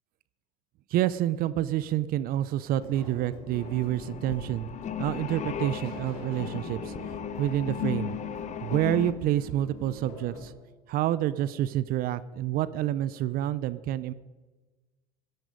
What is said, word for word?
Yes, and composition can also subtly direct the viewer's attention, uh, interpretation of relationships within the frame, where you place multiple subjects, how their gestures interact, and what elements surround them can